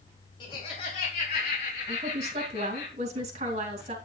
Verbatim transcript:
I hope you slept well. Was Miss Carlyle